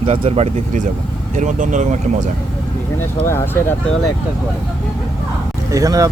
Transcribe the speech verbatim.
যার যার বাড়িতে ফিরে যাব, এর মধ্যে অন্যরকম একটা মজা। এখানে সবাই আসে রাত্রেবেলা একটার পরে। এখানে